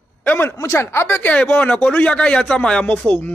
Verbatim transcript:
e mona motšhana ape ke a e bona koloi ya ka ya tsamaya mo phone